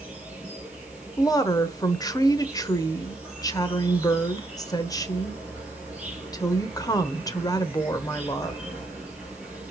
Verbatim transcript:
"Flutter from tree to tree, chattering bird," said she, "till you come to Ratibor, my love."